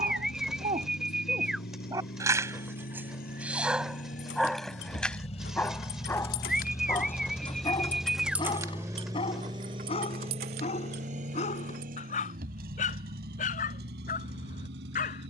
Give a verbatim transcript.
(no speech)